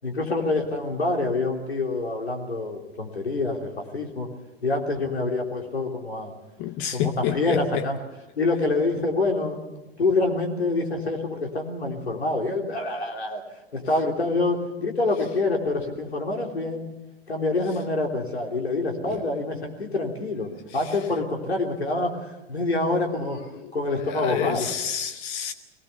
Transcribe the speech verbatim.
Incluso el otro día estaba en un bar y había un tío hablando tonterías de fascismo y antes yo me habría puesto como a, como a fiera sacando. Y lo que le dice, bueno, tú realmente dices eso porque estás mal informado. Y él bla, bla, bla, estaba gritando, yo, grita lo que quieras, pero si te informaras bien, cambiarías de manera de pensar. Y le di la espalda y me sentí tranquilo. Antes, por el contrario, me quedaba media hora como con el estómago mal.